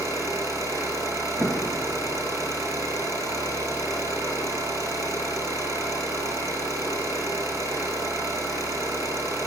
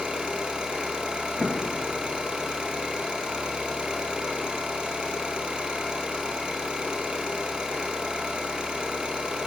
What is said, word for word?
(no speech)